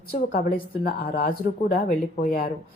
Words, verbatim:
మృత్యువు కబళిస్తున్న ఆ రాజులు కూడా వెళ్ళిపోయారు.